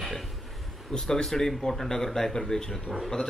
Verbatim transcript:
उसका भी study important अगर डायपर बेच रहे तो पता